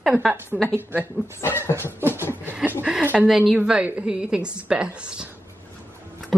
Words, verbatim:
And that's Nathan's. And then you vote who you think's is best.